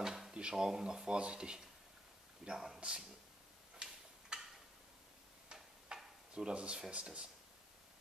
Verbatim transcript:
die Schrauben noch vorsichtig wieder anziehen, so dass es fest ist.